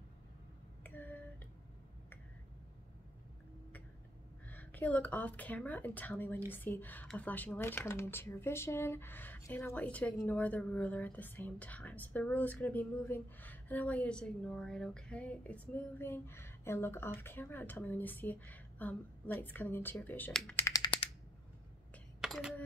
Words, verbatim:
Good. Good. Good. Okay, look off camera and tell me when you see a flashing light coming into your vision. And I want you to ignore the ruler at the same time. So the ruler is going to be moving, and I want you to ignore it, okay? It's moving. And look off camera and tell me when you see um, lights coming into your vision. Okay, good.